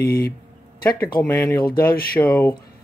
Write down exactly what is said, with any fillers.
The technical manual does show